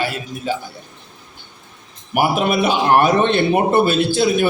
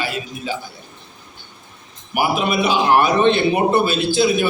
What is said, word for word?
ആയിരുന്നില്ല അയാൾ. മാത്രമല്ല ആരോ എങ്ങോട്ടോ വലിച്ചെറിഞ്ഞ